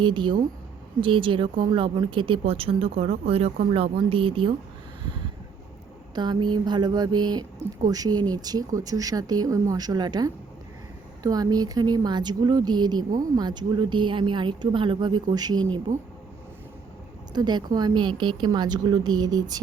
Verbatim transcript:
দিয়ে দিও, যে যেরকম লবণ খেতে পছন্দ করো ওই রকম লবণ দিয়ে দিও। তা আমি ভালোভাবে কষিয়ে নিচ্ছি কচুর সাথে ওই মশলাটা। তো আমি এখানে মাছগুলো দিয়ে দিব, মাছগুলো দিয়ে আমি আরেকটু ভালোভাবে কষিয়ে নেব। তো দেখো আমি একে একে মাছগুলো দিয়ে দিচ্ছি।